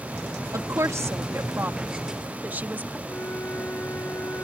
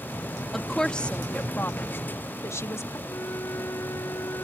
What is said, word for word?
Of course Sylvia promised, but she was